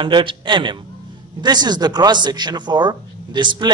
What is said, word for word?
hundred millimeters. This is the cross section for this plate.